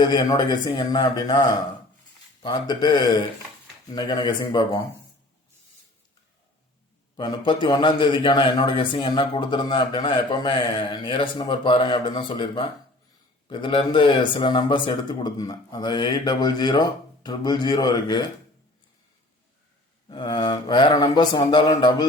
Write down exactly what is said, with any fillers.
இது என்னோட கெஸ்ஸிங் என்ன அப்படின்னா பார்த்துட்டு இன்னைக்கான கெஸ்ஸிங் பார்ப்போம். இப்போ முப்பத்தி ஒன்றாம் தேதிக்கான என்னோட கெஸ்ஸிங் என்ன கொடுத்துருந்தேன் அப்படின்னா எப்போவுமே நியரஸ்ட் நம்பர் பாருங்கள் அப்படின்னு தான் சொல்லியிருப்பேன். இப்போ இதுலேருந்து சில நம்பர்ஸ் எடுத்து கொடுத்துருந்தேன். அதாவது eight double zero triple zero இருக்குது. வேறு நம்பர்ஸ் வந்தாலும் டபுள்